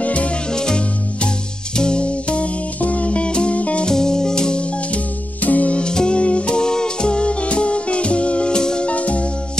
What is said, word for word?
(no speech)